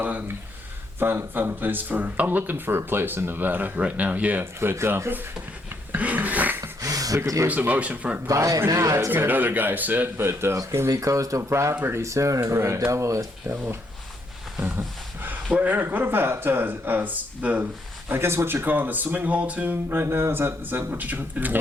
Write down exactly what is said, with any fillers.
and find find a place for. I'm looking for a place in Nevada right now. Yeah, but um, looking for some oceanfront property, now, as that other guy said. But uh, it's gonna be coastal property soon, and right. double it, double. Uh-huh. Well, Eric, what about uh, uh, the? I guess what you're calling a swimming hole tune right now? Is that is that what you're? you're